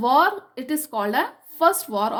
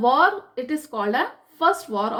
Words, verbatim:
war, it is called a first war